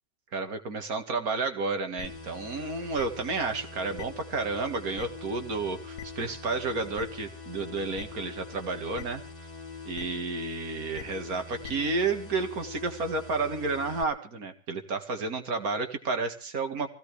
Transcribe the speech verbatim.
O cara vai começar um trabalho agora, né? Então, eu também acho, o cara é bom pra caramba, ganhou tudo. Os principais jogadores que, do, do elenco ele já trabalhou, né? E rezar pra que ele consiga fazer a parada engrenar rápido, né? Porque ele tá fazendo um trabalho que parece que ser alguma